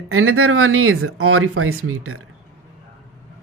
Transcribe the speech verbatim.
Another one is orifice meter.